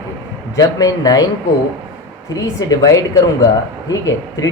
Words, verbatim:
जब मैं नाइन को थ्री से डिवाइड करूँगा, ठीक है, थ्री